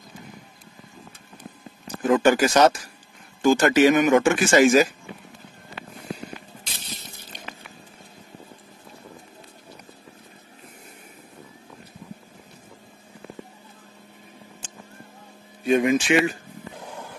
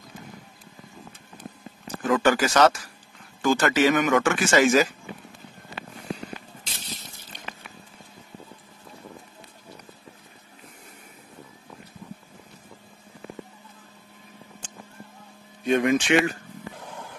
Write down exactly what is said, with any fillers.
Rotor के साथ दो सौ तीस एम एम रोटर की साइज है। ये विंडशील्ड